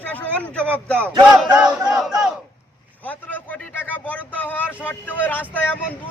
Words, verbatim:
শাসন জবাব দাও, জবাব দাও, জবাব দাও। সতেরো কোটি টাকা বরাদ্দ হওয়ার সত্ত্বেও রাস্তায় এমন